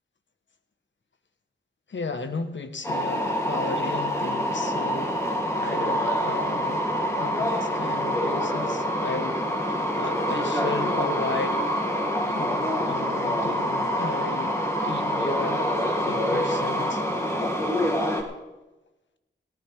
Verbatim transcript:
Yeah, I know it's a uh, real things. Uh, and uh, uh, risky places and uh, I should avoid uh, competing uh, in your immersions.